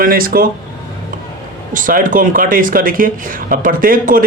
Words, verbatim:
मैंने इसको साइड को हम काटे इसका, देखिए अब प्रत्येक को